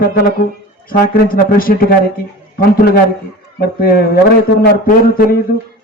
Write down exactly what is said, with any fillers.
పెద్దలకు సహకరించిన ప్రెసిడెంట్ గారికి, పంతులు గారికి, మరి ఎవరైతే ఉన్నారో పేర్లు తెలియదు,